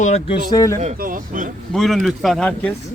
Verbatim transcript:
olarak gösterelim. Evet, tamam. Buyurun. Buyurun lütfen herkes.